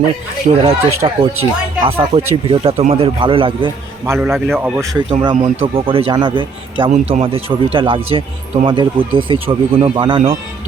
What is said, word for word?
তুলে ধরার চেষ্টা করছি। আশা করছি ভিডিওটা তোমাদের ভালো লাগবে। ভালো লাগলে অবশ্যই তোমরা মন্তব্য করে জানাবে কেমন তোমাদের ছবিটা লাগছে। তোমাদের উদ্দেশ্যে ছবিগুলো বানানো।